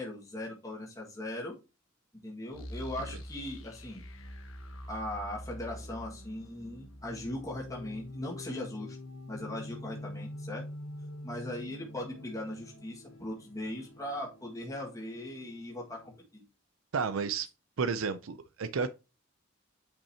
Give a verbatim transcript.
zero, tolerância zero, entendeu? Eu acho que, assim, a, a federação, assim, agiu corretamente, não que seja justo, mas ela agiu corretamente, certo? Mas aí ele pode brigar na justiça por outros meios para poder reaver e voltar a competir. Tá, mas, por exemplo, é que eu